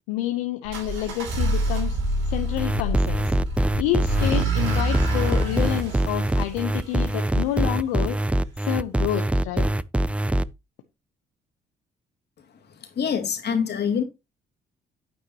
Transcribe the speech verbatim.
meaning, and legacy becomes central concepts. Each stage invites the realness of identity that no longer serve growth, right? Yes, and uh, you